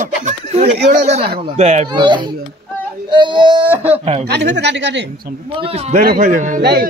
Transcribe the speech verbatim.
एउटा ल्याएर राखौँ ल काटे त काटे काटे दैन खोइ